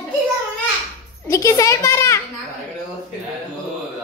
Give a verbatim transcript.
Dikit side para.